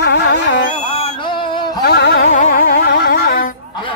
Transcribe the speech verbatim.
(no speech)